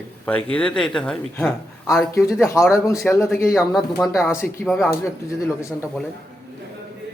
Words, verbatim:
পাইকারি রেটে এটা হয়। হ্যাঁ, আর কেউ যদি হাওড়া এবং শিয়ালদা থেকে এই আপনার দোকানটা আসে, কীভাবে আসবে একটু যদি লোকেশনটা বলেন।